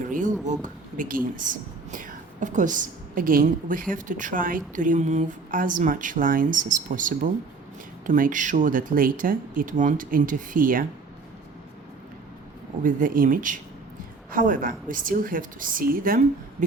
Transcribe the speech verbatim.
real work begins. Of course, again, we have to try to remove as much lines as possible to make sure that later it won't interfere with the image. However, we still have to see them